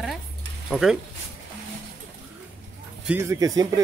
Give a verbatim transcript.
Ok. Fíjese que siempre